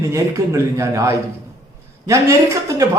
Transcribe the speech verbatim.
ഞെരുക്കങ്ങളിൽ ഞാൻ ആയിരിക്കുന്നു. ഞാൻ ഞെരുക്കത്തിന്റെ